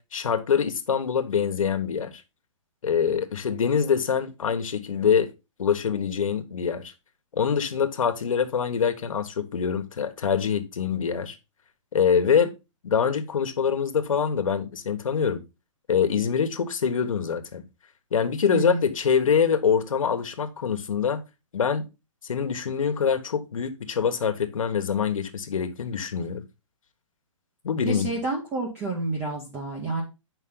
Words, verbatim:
Şartları İstanbul'a benzeyen bir yer. Eee, işte deniz desen aynı şekilde ulaşabileceğin bir yer. Onun dışında tatillere falan giderken az çok biliyorum te- tercih ettiğin bir yer. Eee, ve daha önceki konuşmalarımızda falan da ben seni tanıyorum. Eee, İzmir'i çok seviyordun zaten. Yani bir kere özellikle çevreye ve ortama alışmak konusunda ben senin düşündüğün kadar çok büyük bir çaba sarf etmen ve zaman geçmesi gerektiğini düşünmüyorum. Bu Bir de birinci. şeyden korkuyorum biraz daha. Yani